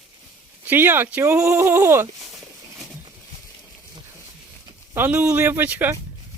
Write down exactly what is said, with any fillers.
Чи як? Чи ого-го-го? А ну, липочка.